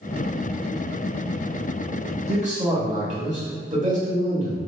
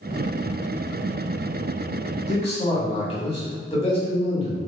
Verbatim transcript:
Dick's Slot Binoculars, the best in London.